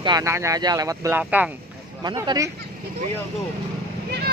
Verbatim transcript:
Anaknya aja lewat belakang. Mana tadi? Tuh.